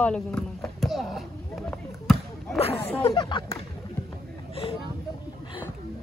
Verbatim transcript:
lagi naman. Asal.